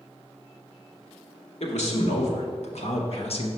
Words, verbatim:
It was soon over, the cloud passing